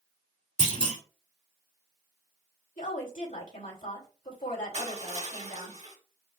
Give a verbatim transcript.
He always did like him, I thought, before that other fellow came down.